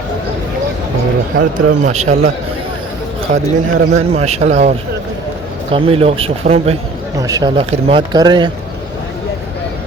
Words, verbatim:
और हर तरफ माशाल्लाह खादिमीन हरमैन माशाल्लाह, और कामी लोग सफ़रों पे माशाल्लाह खिदमत कर रहे हैं।